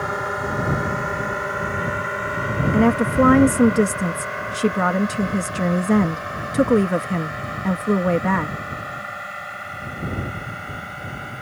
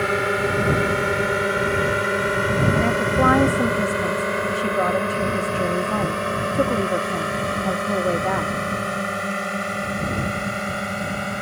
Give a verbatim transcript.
And after flying some distance, she brought him to his journey's end, took leave of him, and flew away back.